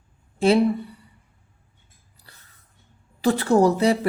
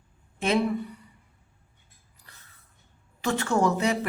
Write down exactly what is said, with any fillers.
इन तुझको बोलते हैं